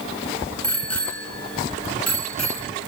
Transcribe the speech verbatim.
(no speech)